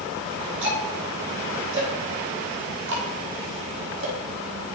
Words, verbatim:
(no speech)